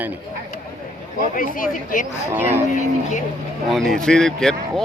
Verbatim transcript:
นี่โอ้ไปสี่สิบเจ็ดอ๋อนี่สี่สิบเจ็ด